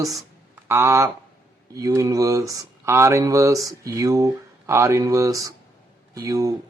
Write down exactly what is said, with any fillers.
R U inverse, R inverse U, R inverse U,